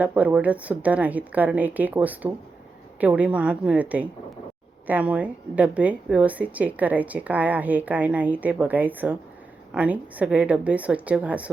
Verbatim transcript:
परवडत सुद्धा नाहीत, कारण एक एक वस्तू केवढी महाग मिळते. त्यामुळे डबे व्यवस्थित चेक करायचे, काय आहे काय नाही ते बघायचं आणि सगळे डबे स्वच्छ घासून